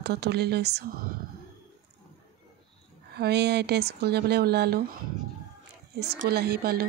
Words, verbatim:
তো তুলি লৈছোঁ আৰু এই এতিয়া স্কুল যাবলৈ ওলালোঁ স্কুল আহি পালোঁ